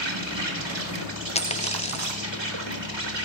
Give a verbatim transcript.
(no speech)